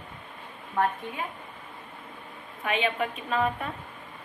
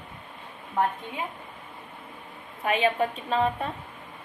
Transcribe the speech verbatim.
बात clear. Five आपका कितना होता है